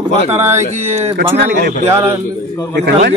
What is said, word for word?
तारा है कि ये बिहार